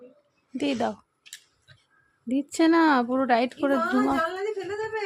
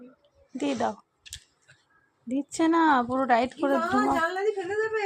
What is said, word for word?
দিয়ে দাও, দিচ্ছে না, পুরো টাইট করে